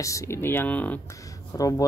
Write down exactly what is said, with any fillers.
Ini yang robot